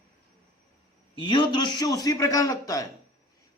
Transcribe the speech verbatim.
यह दृश्य उसी प्रकार लगता है।